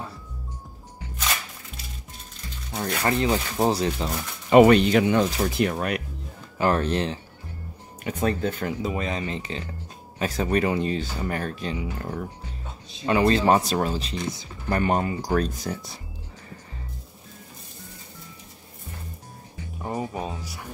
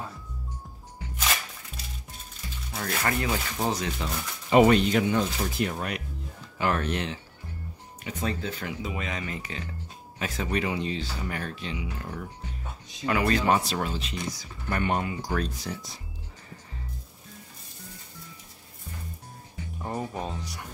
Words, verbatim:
Alright, how do you like close it though? Oh wait, you got another tortilla, right? Yeah. Alright, yeah. It's like different the way I make it. Except we don't use American or... Oh, shoot, oh no, we use mozzarella cheese. My mom grates it. Oh balls.